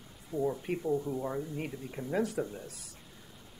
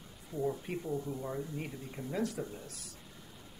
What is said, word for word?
for people who are need to be convinced of this,